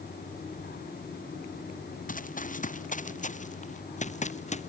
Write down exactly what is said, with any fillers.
(no speech)